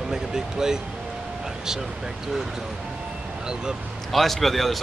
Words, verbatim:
I'll make a big play, I can shove it back to him. So I love it. I'll ask you about the other side.